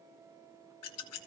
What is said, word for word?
(no speech)